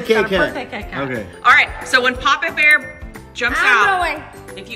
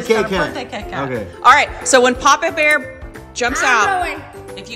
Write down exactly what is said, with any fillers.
Got a birthday cake out. Okay. All right. So when Papa Bear jumps I'm out, going.